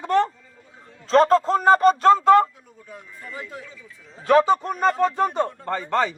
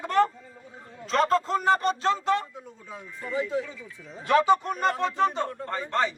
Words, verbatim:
যতক্ষণ না পর্যন্ত যতক্ষণ না পর্যন্ত ভাই ভাই